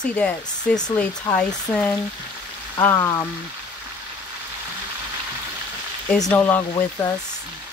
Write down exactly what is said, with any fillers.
See that Cicely Tyson um, is no longer with us.